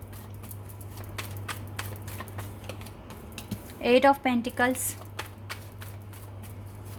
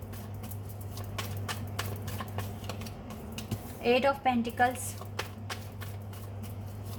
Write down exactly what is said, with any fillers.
Eight of Pentacles,